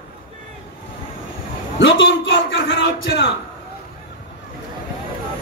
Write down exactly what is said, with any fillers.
নতুন কলকারখানা হচ্ছে না।